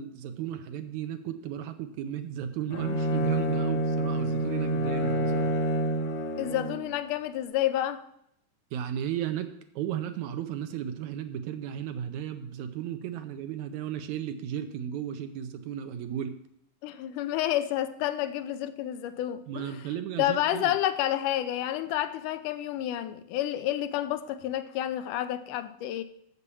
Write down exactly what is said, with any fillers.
الزيتون والحاجات دي هناك كنت بروح اكل كميه زيتون وامشي جامده قوي بصراحه، والزيتون هناك جامد بصراحه. الزيتون هناك جامد ازاي بقى؟ يعني هي هناك هو هناك معروفه، الناس اللي بتروح هناك بترجع هنا بهدايا بزيتون وكده. احنا جايبين هدايا وانا شايل لك جيركن جوه شيك الزيتون ابقى اجيبهولك. ماشي، هستنى تجيب لي شركة الزيتون. ما انا بكلمك طب عشان عايزه اقول لك على حاجه، يعني انت قعدت فيها كام يوم؟ يعني ايه اللي, إيه اللي كان بسطك هناك؟ يعني قعدك قد ايه؟